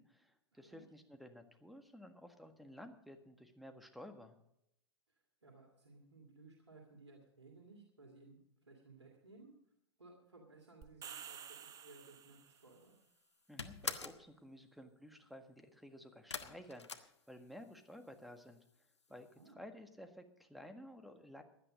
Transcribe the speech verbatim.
Das hilft nicht nur der Natur, sondern oft auch den Landwirten durch mehr Bestäuber. Ja, aber senken Blühstreifen die Erträge nicht, weil sie eben Flächen wegnehmen? Oder verbessern sie sie tatsächlich eher durch mehr Bestäuber? Mhm. Bei Obst und Gemüse können Blühstreifen die Erträge sogar steigern, weil mehr Bestäuber da sind. Bei Getreide ist der Effekt kleiner oder